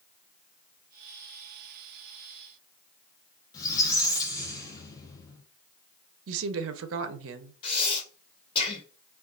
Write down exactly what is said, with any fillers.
You seem to have forgotten him.